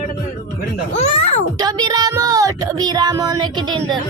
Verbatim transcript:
Toby Ramo, Toby Ramo nakitinda.